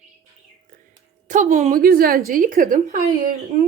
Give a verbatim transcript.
Tavuğumu güzelce yıkadım. Her yerini